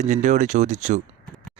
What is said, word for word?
ഏജന്റോട് ചോദിച്ചു.